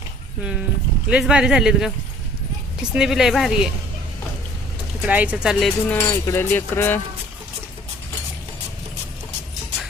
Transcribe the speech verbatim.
हम्म लयच भारी झालेत ग. किसने बी लय भारी आहे. इकडं आईचं चाललंय धुणं, इकडं लेकरं.